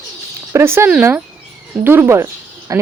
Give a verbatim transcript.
प्रसन्न, दुर्बळ